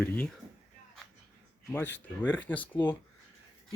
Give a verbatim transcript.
Бачите, верхнє скло